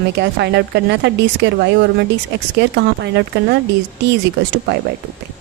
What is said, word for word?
हमें क्या find out करना था, डी स्क्वायर वाई, और हमें डी एक्स स्क्वायर कहाँ फाइंड आउट करना था, D T is equals to pi by two पे।